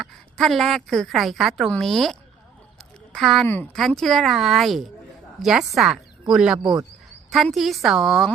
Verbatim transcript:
ท่านแรกคือใครคะตรงนี้ท่านท่านชื่ออะไรยศกุลบุตรท่านที่สอง